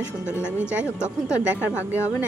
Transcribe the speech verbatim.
সুন্দর লাগবে। যাই হোক, তখন তো আর দেখার ভাগ্যে হবে না।